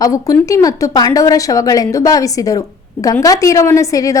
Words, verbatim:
ಅವು ಕುಂತಿ ಮತ್ತು ಪಾಂಡವರ ಶವಗಳೆಂದು ಭಾವಿಸಿದರು. ಗಂಗಾ ತೀರವನ್ನು ಸೇರಿದ